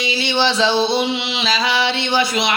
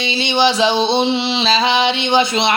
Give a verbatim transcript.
الليل وزوء النهار وشعاع